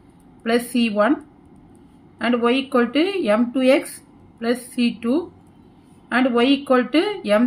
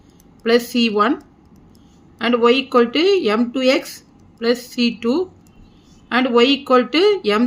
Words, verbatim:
plus c one and y equal to m two x plus c two and y equal to m